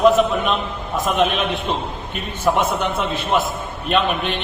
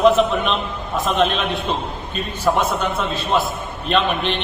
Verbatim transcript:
परिणाम असा झालेला दिसतो की सभासदांचा विश्वास या मंडळीने